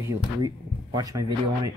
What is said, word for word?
He'll re watch my video on it.